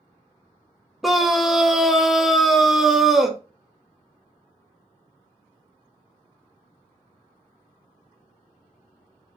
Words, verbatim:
(no speech)